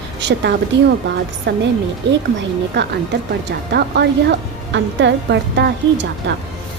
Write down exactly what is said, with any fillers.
शताब्दियों बाद समय में एक महीने का अंतर पड़ जाता और यह अंतर बढ़ता ही जाता।